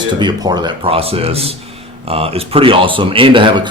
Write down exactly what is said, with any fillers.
to be a part of that process uh, is pretty awesome, and to have a